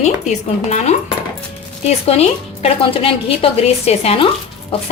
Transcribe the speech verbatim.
తీసుకుంటున్నాను. తీసుకొని ఇక్కడ కొంచెం నేను ఘీతో గ్రీస్ చేశాను.